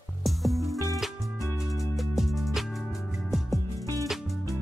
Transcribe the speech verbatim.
(no speech)